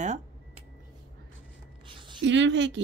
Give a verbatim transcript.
일 회기